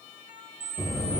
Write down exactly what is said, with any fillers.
you.